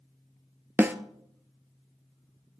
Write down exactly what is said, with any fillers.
(no speech)